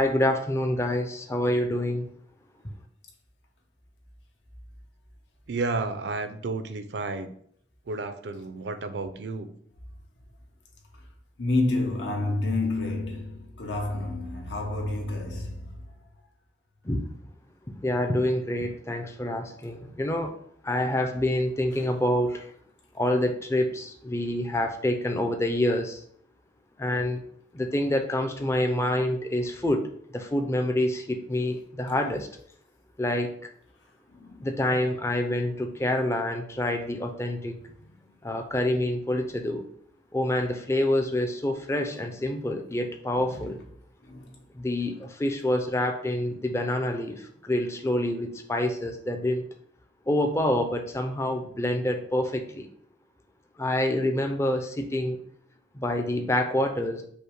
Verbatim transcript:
Hi, good afternoon, guys. How are you doing? Yeah, I'm totally fine. Good afternoon. What about you? Me too, I'm doing great. Good afternoon. And how about you guys? Yeah, doing great. Thanks for asking. You know, I have been thinking about all the trips we have taken over the years, and the thing that comes to my mind is food. The food memories hit me the hardest. Like the time I went to Kerala and tried the authentic uh, curry mean polichadu. Oh man, the flavors were so fresh and simple yet powerful. The fish was wrapped in the banana leaf, grilled slowly with spices that didn't overpower but somehow blended perfectly. I remember sitting by the backwaters